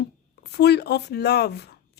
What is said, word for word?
full of love.